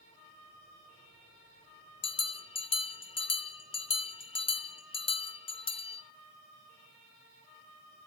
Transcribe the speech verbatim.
(no speech)